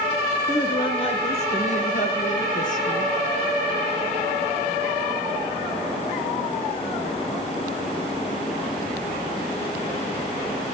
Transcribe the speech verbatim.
Food run like this can even have a little history.